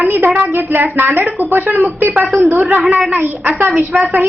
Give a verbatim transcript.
धडा घेतल्यास नांदेड कुपोषण मुक्तीपासून दूर राहणार नाही असा विश्वासही